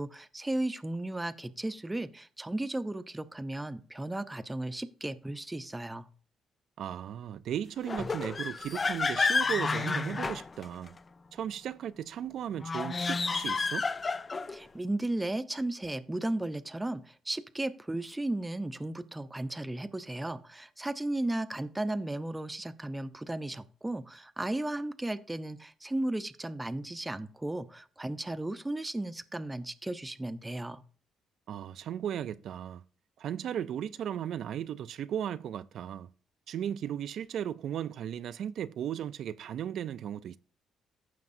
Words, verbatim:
새의 종류와 개체 수를 정기적으로 기록하면 변화 과정을 쉽게 볼 수 있어요. 아, 네이처링 같은 앱으로 기록하는 게 쉬워 보여서 한번 해보고 싶다. 처음 시작할 때 참고하면 좋은 팁 혹시 있어? 민들레, 참새, 무당벌레처럼 쉽게 볼 수 있는 종부터 관찰을 해보세요. 사진이나 간단한 메모로 시작하면 부담이 적고, 아이와 함께 할 때는 생물을 직접 만지지 않고 관찰 후 손을 씻는 습관만 지켜주시면 돼요. 아, 참고해야겠다. 관찰을 놀이처럼 하면 아이도 더 즐거워할 것 같아. 주민 기록이 실제로 공원 관리나 생태 보호 정책에 반영되는 경우도 있,